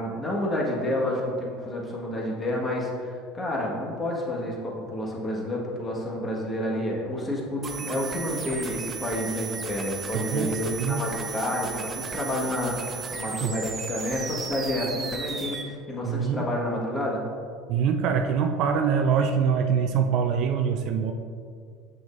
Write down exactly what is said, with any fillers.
não mudar de ideia, lógico que não tem como fazer a pessoa mudar de ideia, mas, cara, não pode fazer isso com a população brasileira, a população brasileira ali é o seis por cento, é o que mantém esse país em pé, né? Pode ver isso na madrugada, tem bastante trabalho na madrugada aqui também. Essa cidade é assim também, tem, tem bastante trabalho na madrugada? Sim, cara, aqui não para, né? Lógico que não é que nem São Paulo aí, onde você mora.